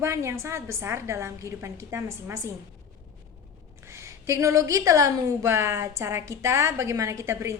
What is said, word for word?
perubahan yang sangat besar dalam kehidupan kita masing-masing. Teknologi telah mengubah cara kita bagaimana kita berinteraksi